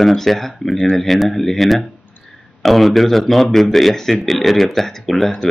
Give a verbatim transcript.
فانا مساحة من هنا لهنا لهنا. اول ما اديله تلات نقط بيبدأ يحسب الاريا بتاعتي كلها